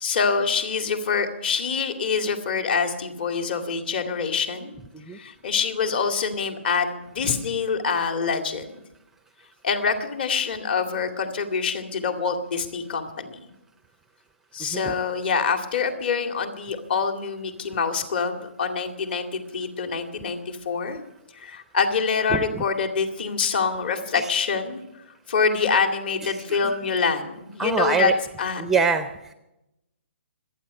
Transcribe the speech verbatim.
So she's refer she is referred as the voice of a generation, Mhm. and she was also named a Disney uh, legend in recognition of her contribution to the Walt Disney Company. Mhm. So yeah, after appearing on the all-new Mickey Mouse Club on nineteen ninety-three to nineteen ninety-four, Aguilera recorded the theme song Reflection for the animated film Mulan. You Oh, know I re- that's uh, yeah.